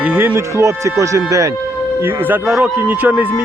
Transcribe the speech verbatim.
І гинуть хлопці кожен день. І за два роки нічого не змінилося.